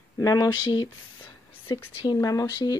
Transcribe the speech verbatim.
memo sheets, sixteen memo sheets.